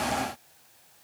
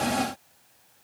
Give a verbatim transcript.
(no speech)